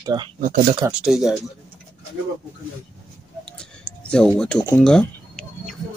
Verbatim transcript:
ta naka daka ta tai gari. Yawwa to kun ga